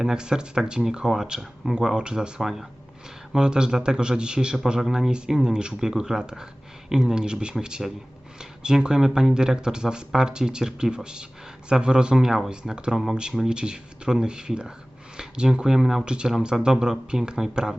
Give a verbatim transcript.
Jednak serce tak dziwnie kołacze, mgła oczy zasłania. Może też dlatego, że dzisiejsze pożegnanie jest inne niż w ubiegłych latach, inne niż byśmy chcieli. Dziękujemy pani dyrektor za wsparcie i cierpliwość, za wyrozumiałość, na którą mogliśmy liczyć w trudnych chwilach. Dziękujemy nauczycielom za dobro, piękno i prawdę.